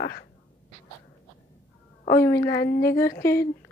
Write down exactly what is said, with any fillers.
Oh, you mean that nigga kid?